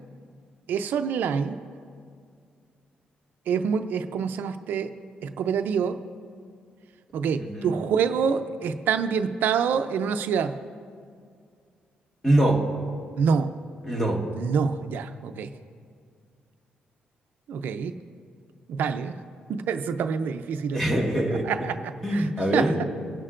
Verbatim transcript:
Es online, es, muy, es ¿cómo se llama este? Es cooperativo. Ok, tu juego está ambientado en una ciudad. No, No, no. no, ya, ok. Ok, dale. Eso está bien difícil. A ver.